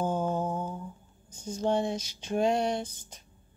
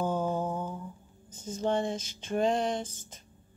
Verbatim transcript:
Oh, this is why they're stressed.